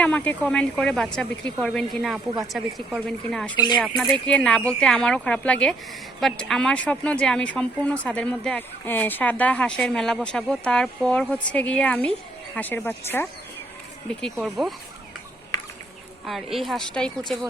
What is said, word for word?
আমাকে কমেন্ট করে বাচ্চা বিক্রি করবেন কিনা, আপু বাচ্চা বিক্রি করবেন কিনা। আসলে আপনাদেরকে না বলতে আমারও খারাপ লাগে, বাট আমার স্বপ্ন যে আমি সম্পূর্ণ ছাদের মধ্যে সাদা হাঁসের মেলা বসাবো, তারপর হচ্ছে গিয়ে আমি হাঁসের বাচ্চা বিক্রি করব। আর এই হাঁসটাই কুচে